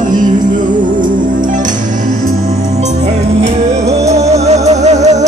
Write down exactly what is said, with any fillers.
You know